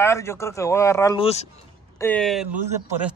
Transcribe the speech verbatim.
Yo creo que voy a agarrar luz, eh, luz de por este.